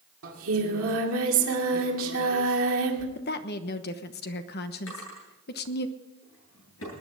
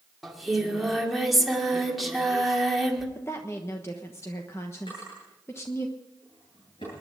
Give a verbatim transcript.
You are my sunshine. But that made no difference to her conscience, which knew